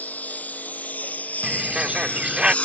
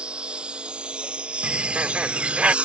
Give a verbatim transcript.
(no speech)